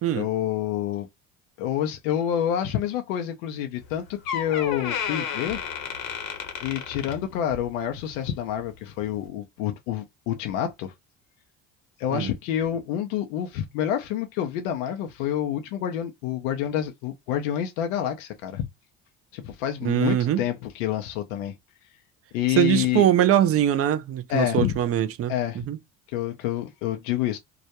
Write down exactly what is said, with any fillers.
Hum, Eu, eu, eu, eu acho a mesma coisa, inclusive. Tanto que eu fui ver, e tirando, claro, o maior sucesso da Marvel, que foi o, o, o- o Ultimato, eu acho hum. que eu, um do, o f- melhor filme que eu vi da Marvel foi o último Guardião, o Guardião das, o Guardiões da Galáxia, cara. Tipo, faz muito Uhum. tempo que lançou também. Você diz, tipo, E o melhorzinho, né? Do que é, lançou ultimamente, né? é, Uhum. que eu, que eu, eu digo isso.